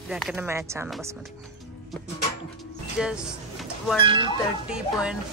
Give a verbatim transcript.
ജാക്കറ്റിൻ്റെ മാച്ചാണ് basmati. Just one thirty point